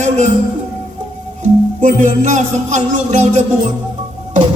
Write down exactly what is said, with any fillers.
แล้วเลยว่าเดือนหน้าสำคัญลูกเราจะบวช